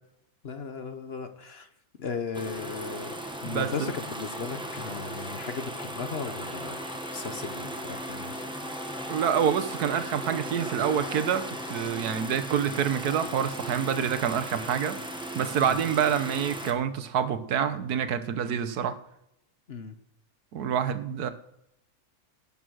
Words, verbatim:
لا، لا، لا، لا، لأ. آآ بس المدرسة كانت بالنسبة لك يعني حاجة بتحبها والّا استسهلتها يعني؟ لأ، هو بُص كان أرخم حاجة فيها في الأول كده، آآ يعني بداية كل ترم كده، حوار الصحيان بدري ده كان أرخم حاجة، بس إمم. بعدين بقى لمّا إيه، كوّنت صحاب وبتاع، الدنيا كانت في اللذيذ الصراحة. إمم. والواحد